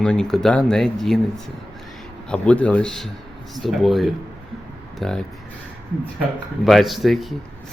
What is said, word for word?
Воно нікуди не дінеться, а буде лише з тобою. Так. Дякую. Бачите, який?